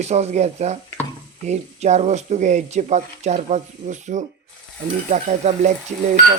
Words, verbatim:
Sauce घ्यायचा, हे चार वस्तू घ्यायचे, पाच चार पाच वस्तू, आणि टाकायचा ब्लॅक चिली सॉस.